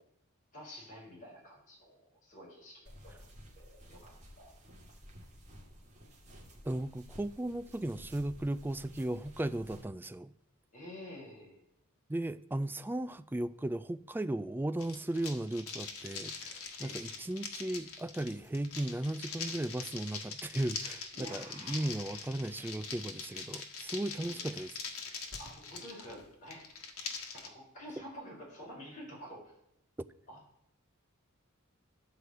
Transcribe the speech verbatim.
ザ・自然みたいな感じのすごい景色がよかった。僕、高校の時の修学旅行先が北海道だったんですよ。ええで、あのさんぱくよっかで北海道を横断するようなルートがあって、なんかいちにちあたり平均ななじかんぐらいバスの中っていう、なんか意味がわからない修学旅行でしたけど、すごい楽しかったです。あ、本当ですか。え、北海道さんぱくよっかってそんな見るとこあ